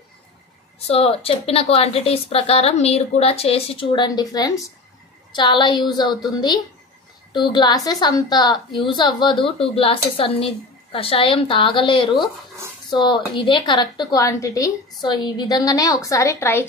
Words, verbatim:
So చెప్పిన quantities ప్రకారం మీరు కూడా చేసి చూడండి ఫ్రెండ్స్, చాలా యూజ్ అవుతుంది. టూ గ్లాసెస్ అంత యూజ్ అవ్వదు, టూ గ్లాసెస్ అన్ని కషాయం తాగలేరు. సో ఇదే కరెక్ట్ క్వాంటిటీ. సో ఈ విధంగానే ఒకసారి ట్రై